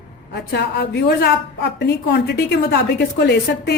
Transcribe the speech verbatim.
अच्छा व्यूअर्स, आप अपनी क्वांटिटी के मुताबिक इसको ले सकते हैं।